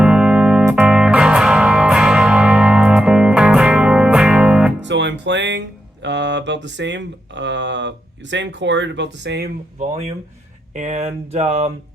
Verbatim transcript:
So I'm playing uh, about the same uh, same chord, about the same volume, and um,